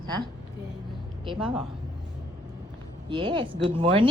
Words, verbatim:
Ha? Okay. Okay, Mama. Yes, good morning.